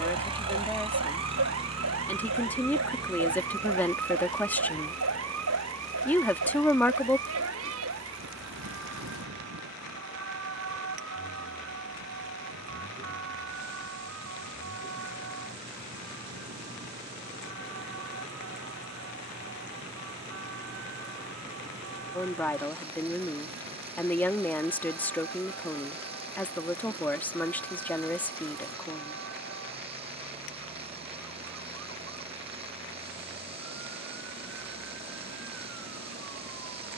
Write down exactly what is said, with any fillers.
which is embarrassing, and he continued quickly as if to prevent further questioning. You have two remarkable... and bridle had been removed, and the young man stood stroking the pony, as the little horse munched his generous feed of corn.